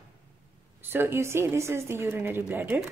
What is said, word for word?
So you see, this is the urinary bladder.